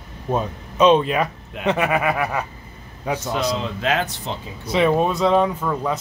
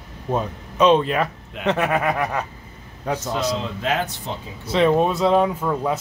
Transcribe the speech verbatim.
What? Oh, yeah? That. That's so awesome. So that's fucking cool. Say, what was that on for less?